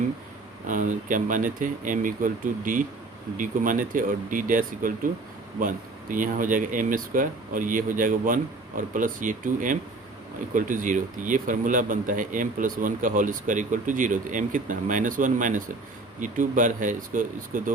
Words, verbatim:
क्या माने थे, M equal to D, D को माने थे और D dash equal to one. तो यहाँ हो जाएगा एम स्क्वायर और ये हो जाएगा वन और प्लस ये to M equal to zero. तो ये फार्मूला बनता है एम प्लस वन का whole square equal to zero. तो एम कितना, माइनस वन माइनस वन, ये टू बार है, इसको इसको दो